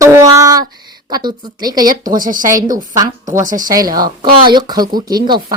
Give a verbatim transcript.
多啊，噶都只那个一多些些，都放多些些了，噶要考古见个放。